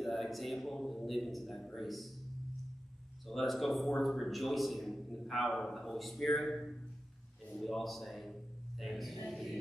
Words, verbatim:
uh, example and live into that grace. So let us go forth rejoicing in the power of the Holy Spirit, and we all say, thanks. Thank you.